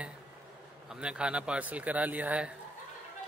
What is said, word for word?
हमने खाना पार्सल करा लिया है।